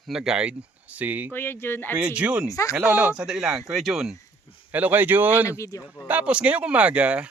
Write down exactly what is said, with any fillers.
na guide si Kuya Jun. At Kuya si... Jun. Hello, hello. Sandali lang. Kuya Jun. Hello, Kuya Jun. Tapos ngayong umaga,